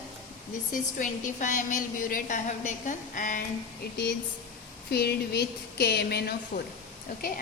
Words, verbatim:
This is twenty-five milliliters burette I have taken and it is filled with K M N O four. Okay.